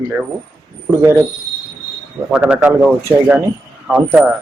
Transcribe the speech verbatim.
లేవు. ఇప్పుడు వేరే రకరకాలుగా వచ్చాయి, కానీ అంత